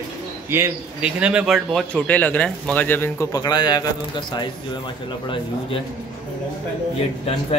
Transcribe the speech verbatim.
ये दिखने में बर्ड बहुत छोटे लग रहे हैं, मगर जब इनको पकड़ा जाएगा तो उनका साइज़ जो है माशाल्लाह बड़ा ह्यूज है। ये डन